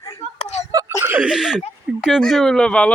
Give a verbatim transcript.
গেঞ্জিগুলো ভালো